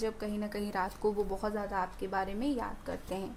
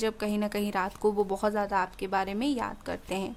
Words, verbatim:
जब कहीं ना कहीं रात को वो बहुत ज़्यादा आपके बारे में याद करते हैं।